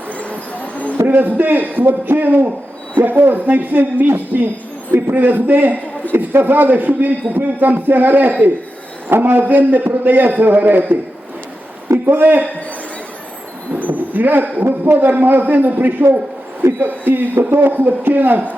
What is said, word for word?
Привезли хлопчину, якого знайшли в місті, і привезли, і сказали, що він купив там сигарети, а магазин не продає сигарети. І коли вже господар магазину прийшов і, і до того хлопчина